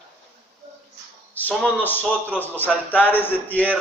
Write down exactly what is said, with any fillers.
Somos nosotros los altares de tierra